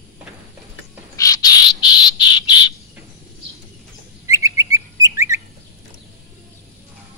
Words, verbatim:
(no speech)